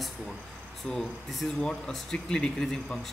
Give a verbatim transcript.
four. So this is what a strictly decreasing function.